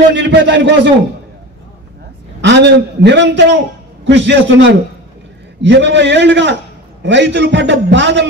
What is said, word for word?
నిలిపే దానికోసం ఆమె నిరంతరం కృషి చేస్తున్నారు. ఇరవై ఏళ్లుగా రైతులు పడ్డ బాధ